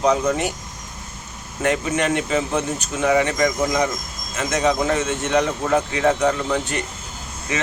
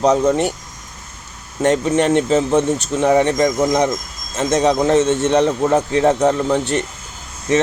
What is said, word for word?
పాల్గొని నైపుణ్యాన్ని పెంపొందించుకున్నారని పేర్కొన్నారు. అంతేకాకుండా వివిధ జిల్లాల్లో కూడా క్రీడాకారులు మంచి